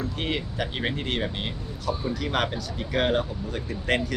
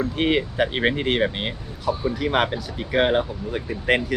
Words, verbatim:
คุณที่จัดอีเวนต์ดีๆแบบนี้ขอบคุณที่มาเป็นสปีกเกอร์แล้วผมรู้สึกตื่นเต้นที่